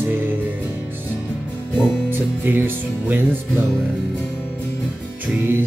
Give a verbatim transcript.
sticks. Woke to fierce winds blowing, trees